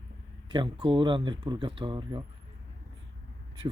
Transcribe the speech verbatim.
che ancora nel purgatorio